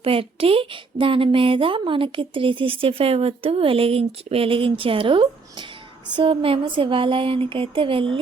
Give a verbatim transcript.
పెట్టి దాని మీద మనకి త్రీ సిక్స్టీ ఫైవ్ వత్తు వెలిగించి వెలిగించారు. సో మేము శివాలయానికి అయితే వెళ్ళి